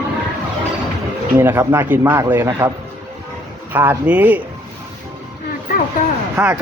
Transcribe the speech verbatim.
นี่นะครับน่ากินมากเลยนะครับถาดนี้ห้าเก้าเก้า